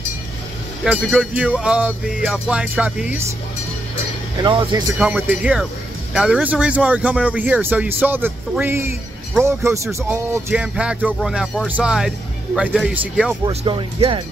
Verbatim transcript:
There's a good view of the uh, flying trapeze and all the things that come with it here. Now there is a reason why we're coming over here. So you saw the three roller coasters all jam-packed over on that far side. Right there you see Gale Force going again.